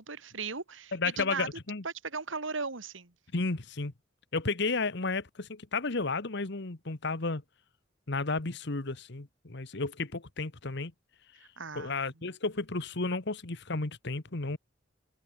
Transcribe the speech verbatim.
super frio. É, dá e aquela... do nada tu pode pegar um calorão, assim. Sim, sim. Eu peguei uma época, assim, que tava gelado, mas não, não tava nada absurdo, assim. Mas eu fiquei pouco tempo também. Ah. Às vezes que eu fui pro sul, eu não consegui ficar muito tempo, não...